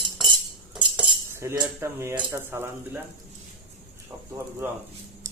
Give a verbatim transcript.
ছেলে একটা মেয়ে একটা সালাম দিলাম শক্তভাবে ঘুরা